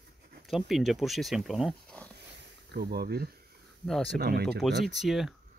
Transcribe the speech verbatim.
Se împinge pur și simplu, nu? Probabil. Da, se pune pe o poziție.